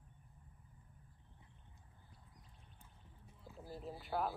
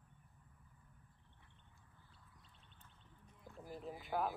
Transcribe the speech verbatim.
Like a medium trout.